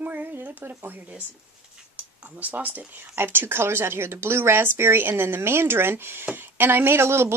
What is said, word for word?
Where did I put them? Oh, here it is. Almost lost it. I have two colors out here, the blue raspberry and then the mandarin. And I made a little blue